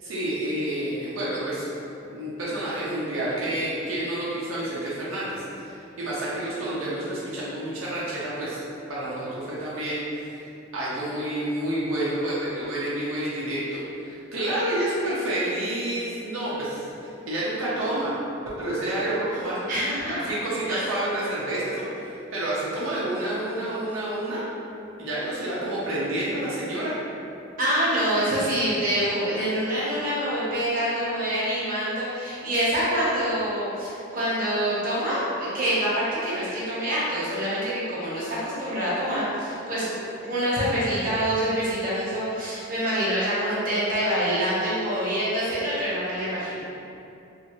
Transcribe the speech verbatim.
Sí, y bueno, pues un personaje mundial que, ¿quién no lo quiso a Vicente Fernández? Y más aquí los colombianos que escuchamos mucha ranchera, pues para nosotros fue también algo muy, muy bueno poder ver en vivo y en directo. Claro, ella es súper feliz. No, pues ella nunca toma, pero ese día logró tomar cinco citas suaves de cerveza, eso. Pero así como de una, una, una, una, y ya no se iba como prendiendo la señora. Ah, no, eso sí, de, en una en una lo voy pegando, lo voy animando. Y esa cuando, cuando toma, que aparte que no es que tome harto, solamente que como no está acostumbrada a tomar, pues una cervecita, dos cervecitas, eso me imagino ella contenta y bailando y moviéndose, no, yo no me la imagino.